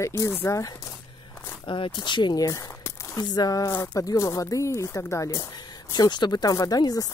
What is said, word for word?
из-за э, течения, из-за подъема воды и так далее. Причем, чтобы там вода не застряла.